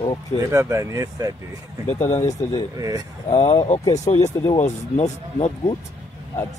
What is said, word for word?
Okay. Better than yesterday. Better than yesterday. Yeah. Uh, okay, so yesterday was not not good at